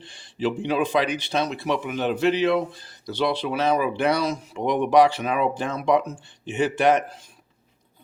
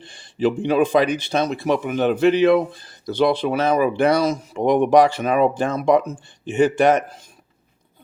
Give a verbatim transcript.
You'll be notified each time we come up with another video. There's also an arrow down below the box, an arrow down button. You hit that.